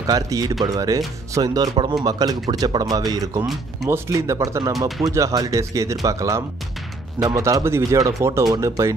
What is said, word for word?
Karthi ஈடுபடுவார். So இந்த ஒரு படமும் மக்களுக்கு பிடிச்ச படமாகவே இருக்கும். மோஸ்ட்லி இந்த படத்தை நம்ம பூஜா ஹாலிடேஸ்க்கு எதிர்பார்க்கலாம். நம்ம தளபதி விஜயோட ஃபோட்டோ ஒன்று இப்போ